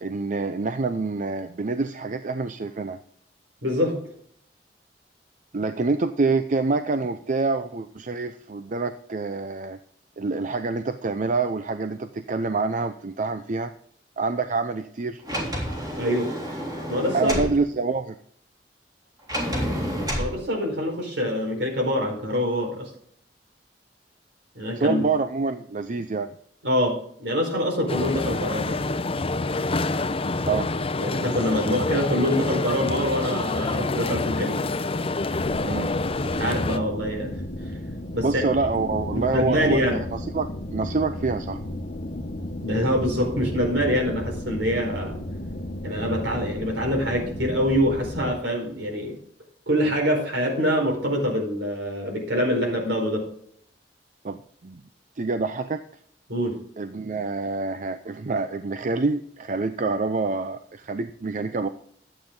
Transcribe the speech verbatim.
ان ان احنا بن... بندرس حاجات احنا مش شايفينها. بالظبط. لكن انتوا بت... كمكن وبتاع، وشايف قدامك آه، ال- الحاجة اللي انت بتعملها والحاجة اللي انت بتتكلم عنها وبتمتحن فيها، عندك عمل كتير. ايوه، ما هو ده احنا السبب. بدرس ظواهر. هو ده السبب اللي خلاني اخش ميكانيكا باور عن كهرباء باور اصلا. يعني انا بس هو كان البعد عموما لذيذ يعني. اه يعني انا اصحابي اصلا كلهم دخلوا كهرباء. اه. يعني احنا كنا مجموعه كده كلهم دخلوا كهرباء باور، وانا كنت دخلت ميكانيكا. مش عارف بقى والله يعني. بس بص، لا يعني هو مش والله هو ندمان هو يعني. نصيبك نصيبك فيها صح. اه بالظبط، مش ندمان يعني. انا حاسس ان هي، يعني انا بتعلم يعني بتعلم حاجات كتير قوي، وحاسسها فاهم يعني. كل حاجه في حياتنا مرتبطه بال... بالكلام اللي احنا بناخده ده. طب تيجي اضحكك. قول. ابن ابن ابن خالي خريج كهرباء، خريج ميكانيكا بقى.